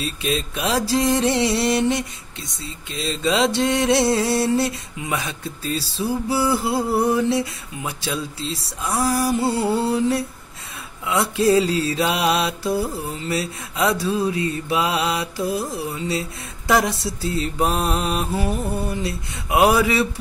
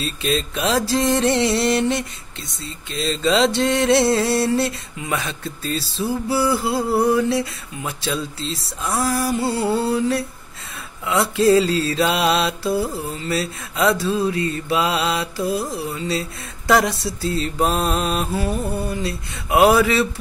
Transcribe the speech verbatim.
किसी के गजरे ने किसी के गजरे ने महकती सुबहों ने मचलती शामों ने अकेली रातों में अधूरी बातों ने तरसती बाहों ने और